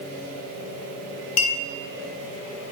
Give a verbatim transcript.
(no speech)